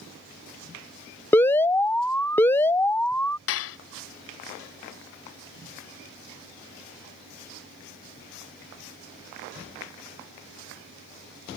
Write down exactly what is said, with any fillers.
(no speech)